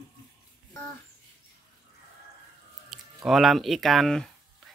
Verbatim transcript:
kolam ikan